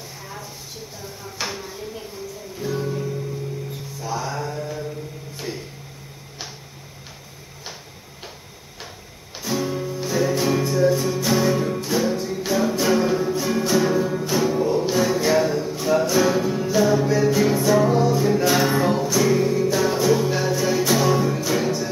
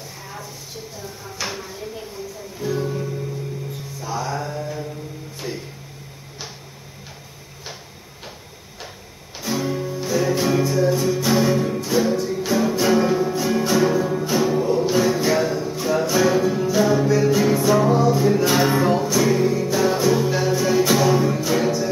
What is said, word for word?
ครับชื่อเตอร์ครับมาเล่นเพลงคอนเสิร์ตสามสี่เธอเธอเธอเธอเธอที่ทำเธอโอ้ไม่งั้นถ้าเป็นถ้าเป็นที่สองขนาดสองปีน่าอุ่นน่าใจคอนเหมือนเธอ